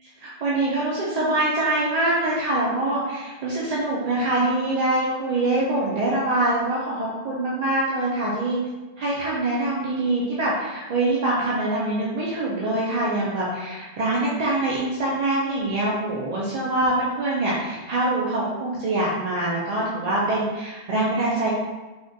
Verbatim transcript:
วันนี้ก็รู้สึกสบายใจมากเลยค่ะ แล้วก็รู้สึกสนุกนะคะที่ได้คุย ได้บ่น ได้ระบาย แล้วก็ขอขอบคุณมาก ๆ เลยค่ะที่ให้คำแนะนำดี ๆ ที่แบบ เฮ้ย บางคำแนะนำนี่นึกไม่ถึงเลยค่ะ อย่างแบบร้านดัง ๆ ใน Instagram อย่างเงี้ย โอ้โฮ เชื่อว่าเพื่อน ๆ เนี่ย ถ้ารู้เขาก็คงจะอยากมา แล้วก็ถือว่าเป็นแรงบันดาลใจ